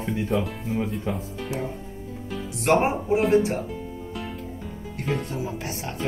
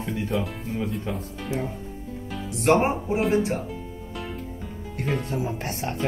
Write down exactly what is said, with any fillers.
für Dieter, nur Dieter. Ja. Sommer oder Winter? Ich will Sommer besser.